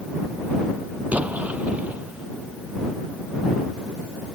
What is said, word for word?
(no speech)